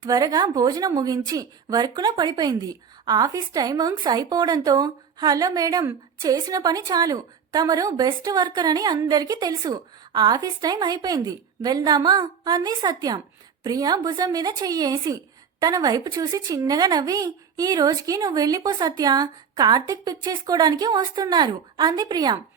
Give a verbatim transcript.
త్వరగా భోజనం ముగించి వర్కులో పడిపోయింది. ఆఫీస్ టైమింగ్స్ అయిపోవడంతో, హలో మేడం, చేసిన పని చాలు, తమరు బెస్ట్ వర్కర్ అని అందరికీ తెలుసు, ఆఫీస్ టైం అయిపోయింది, వెళ్దామా అంది సత్యం. ప్రియా భుజం మీద చెయ్యేసి తన వైపు చూసి చిన్నగా నవ్వి, ఈ రోజుకి నువ్వు వెళ్ళిపో సత్య, కార్తిక్ పిక్ చేసుకోవడానికి వస్తున్నారు అంది ప్రియా.